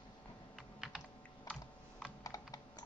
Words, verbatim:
(no speech)